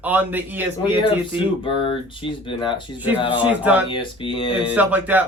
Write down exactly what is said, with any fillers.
on the E S P N. Well, you have Sue Bird. She's been out. She's been she's, out she's on, on E S P N and stuff like that.